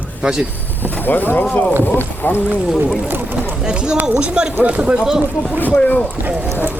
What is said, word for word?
다시. 와이프 잡으셔. 강류. 네, 지금 한 오십 마리 뿌렸어 벌써. 앞으로 또 뿌릴 거예요. 네.